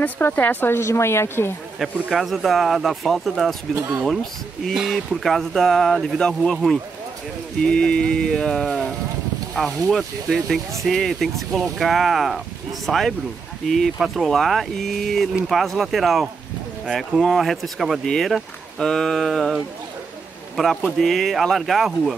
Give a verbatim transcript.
Nesse protesto hoje de manhã aqui? É por causa da, da falta da subida do ônibus e por causa da devido à rua ruim. E uh, a rua tem, tem que ser, tem que se colocar saibro e patrolar e limpar as lateral é, com uma retroescavadeira uh, para poder alargar a rua.